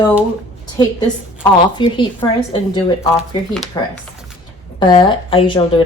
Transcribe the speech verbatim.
So take this off your heat press and do it off your heat press. But I usually do it